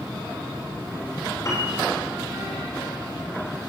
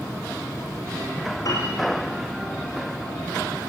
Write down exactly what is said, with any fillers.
(no speech)